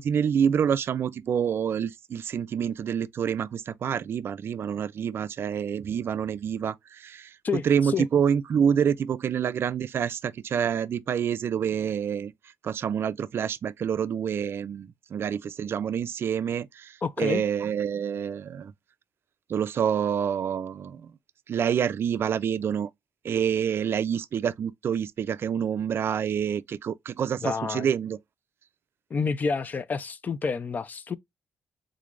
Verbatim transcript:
nel libro lasciamo tipo il, il sentimento del lettore, ma questa qua arriva, arriva, non arriva, cioè è viva, non è viva. Sì, Potremmo sì. tipo includere tipo che nella grande festa che c'è di paese dove facciamo un altro flashback, loro due mh, magari festeggiamolo insieme, Ok. e non lo so, lei arriva, la vedono e lei gli spiega tutto, gli spiega che è un'ombra e che, co- che cosa sta Dai. succedendo. Mi piace, è stupenda, stu-